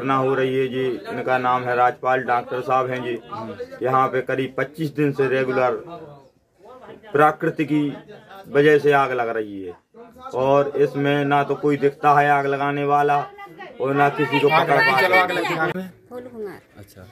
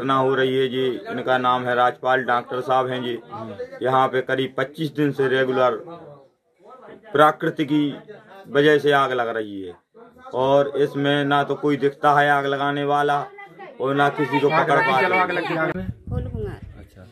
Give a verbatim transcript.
घटना हो रही है जी। इनका नाम है राजपाल, डॉक्टर साहब हैं जी। यहाँ पे करीब पच्चीस दिन से रेगुलर प्रकृति की वजह से आग लग रही है और इसमें ना तो कोई दिखता है आग लगाने वाला और ना किसी को पकड़ पाते। अच्छा।